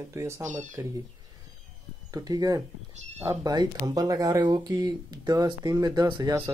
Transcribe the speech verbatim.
तो ऐसा मत करिए। तो ठीक है, अब भाई थंबनेल लगा रहे हो कि दस दिन में दस हजार